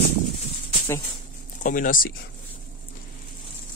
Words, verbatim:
Nih, kombinasi